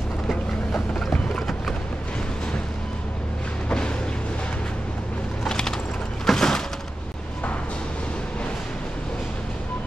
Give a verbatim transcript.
(no speech)